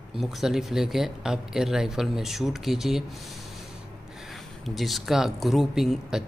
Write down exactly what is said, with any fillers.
मुख्तलिफ लेके आप एयर राइफ़ल में शूट कीजिए, जिसका ग्रुपिंग